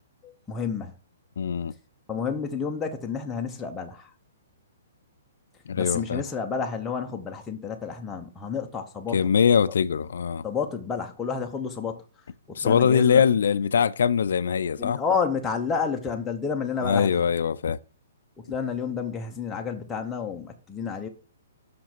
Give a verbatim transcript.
مهمه. امم. فمهمه اليوم ده كانت ان احنا هنسرق بلح. بس ايوه مش فاهم. هنسرق بلح اللي هو هناخد بلحتين ثلاثه، لا احنا هن- هنقطع صباطه. كمية وتجروا اه. صباطه بلح، كل واحد ياخد له صباطه. وطلعنا الصباطة دي اللي هي جهزنا ال- البتاع الكاملة زي ما هي ال- صح؟ اه المتعلقه اللي بتبقى مدلدله مليانه بلح دي. ايوه ايوه فاهم. وطلعنا اليوم ده مجهزين العجل بتاعنا ومأكدين عليه